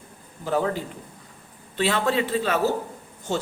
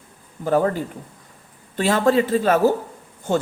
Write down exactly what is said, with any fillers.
बराबर D to. तो यहाँ पर ये ट्रिक लागू